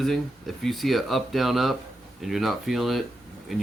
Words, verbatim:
If you see a up, down, up, and you're not feeling it,